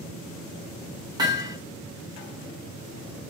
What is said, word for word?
(no speech)